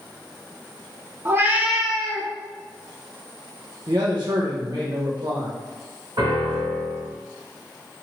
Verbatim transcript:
The others heard him and made no reply.